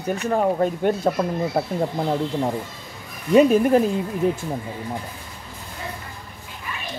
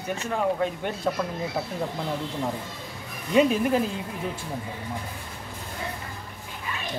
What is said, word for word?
తెలిసిన ఒక ఐదు పేర్లు చెప్పండి, నేను టక్కని చెప్పమని అడుగుతున్నారు. ఏంటి, ఎందుకని ఇది వచ్చిందంటారు ఈ మాట?